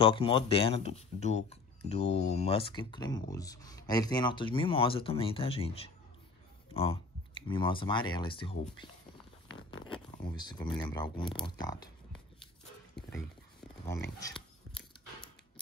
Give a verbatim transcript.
toque moderno do, do, do musk cremoso. Aí ele tem nota de mimosa também, tá, gente? Ó, mimosa amarela esse Hope. Vamos ver se vai me lembrar algum importado. Peraí, novamente.